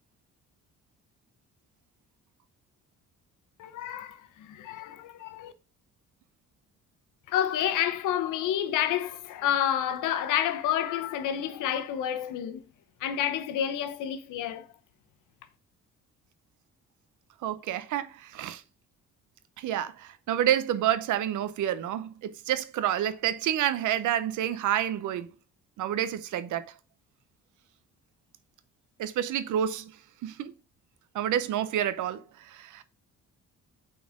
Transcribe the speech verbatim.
Okay, and for me, that is uh, the that a bird will suddenly fly towards me, and that is really a silly fear. Okay. Yeah. Nowadays the birds having no fear, no? It's just crawl, like touching our head and saying hi and going. Nowadays it's like that. Especially crows. Nowadays no fear at all.